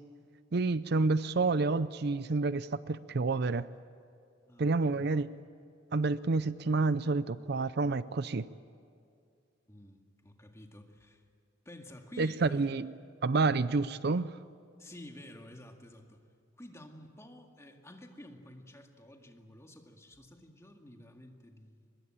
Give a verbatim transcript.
Ieri c'è un bel sole, oggi sembra che sta per piovere. Speriamo magari a bel fine settimana, di solito qua a Roma è così. Mm, ho capito. Pensa, E qui stavi a Bari, giusto? sì, vero, esatto, esatto. Qui da un po', eh, anche qui è un po' incerto oggi, nuvoloso, però ci sono stati giorni veramente di